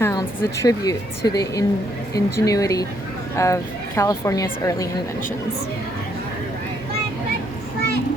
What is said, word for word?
pounds as a tribute to the in ingenuity of California's early inventions.